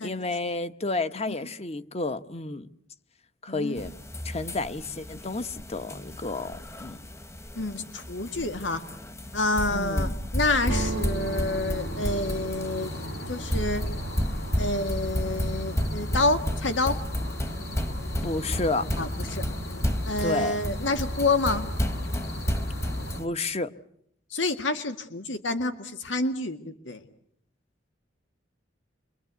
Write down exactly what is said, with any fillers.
因为对它也是一个嗯，可以承载一些东西的一个嗯嗯厨具哈，呃，嗯那是呃就是呃呃刀菜刀不是，啊不是，对，呃那是锅吗？不是，所以它是厨具，但它不是餐具，对不对？